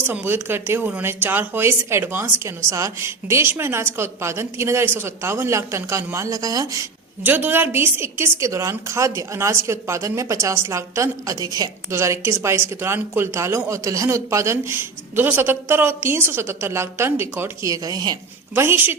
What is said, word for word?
संबोधित करते हुए उन्होंने चार हॉइस एडवांस के अनुसार देश में अनाज का उत्पादन तीन हजार एक सौ सत्तावन लाख टन का अनुमान लगाया, जो दो हजार बीस इक्कीस के दौरान खाद्य अनाज के उत्पादन में पचास लाख टन अधिक है। दो हजार इक्कीस बाईस के दौरान कुल दालों और तिलहन उत्पादन दो सौ सतहत्तर और तीन सौ सतहत्तर लाख टन रिकॉर्ड किए गए हैं। वहीं श्री